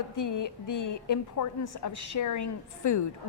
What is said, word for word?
the the importance of sharing food